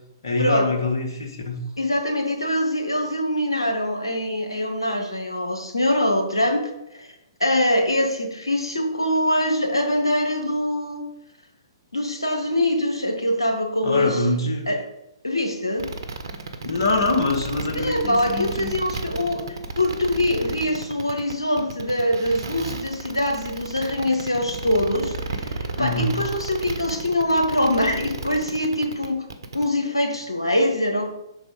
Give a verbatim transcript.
Animar uma Pronto. galinha, sim, sim. Exatamente, então eles, eles eliminaram em, em homenagem ao senhor, ao Trump, uh, esse edifício com as, a bandeira do, dos Estados Unidos. Aquilo estava com Ora, as, uh, viste? Não, não, mas, mas é, pá, aquilo fazia um, porque tu via-se o horizonte de, das luzes das cidades e dos arranha-céus todos, pá, e depois não sabia que eles tinham lá para o meio, parecia tipo uns efeitos de laser ou